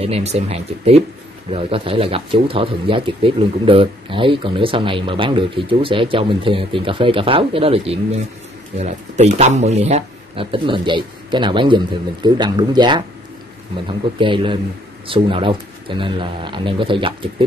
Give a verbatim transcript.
để anh em xem hàng trực tiếp, rồi có thể là gặp chú thỏa thuận giá trực tiếp luôn cũng được. Đấy, còn nữa sau này mà bán được thì chú sẽ cho mình tiền cà phê cà pháo, cái đó là chuyện gọi là tùy tâm mọi người ha. À, tính mình vậy, cái nào bán giùm thì mình cứ đăng đúng giá, mình không có kê lên xu nào đâu, cho nên là anh em có thể gặp trực tiếp